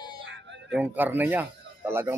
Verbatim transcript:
Yung karne niya, talagang